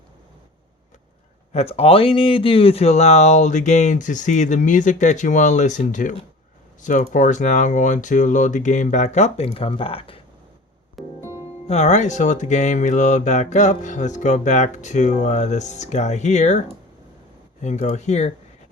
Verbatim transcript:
That's all you need to do to allow the game to see the music that you want to listen to. So of course now I'm going to load the game back up and come back. Alright, so with the game reloaded back up, let's go back to uh, this guy here and go here.